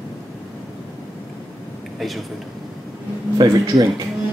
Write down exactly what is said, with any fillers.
Asian food. Favourite drink?